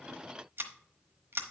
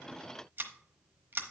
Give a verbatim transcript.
(no speech)